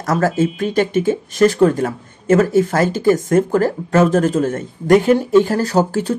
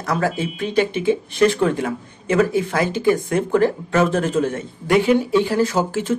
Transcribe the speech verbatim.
আমরা এই প্রি ট্যাগটিকে শেষ করে দিলাম। এবার এই ফাইলটিকে সেভ করে ব্রাউজারে চলে যাই। দেখেন এইখানে সবকিছু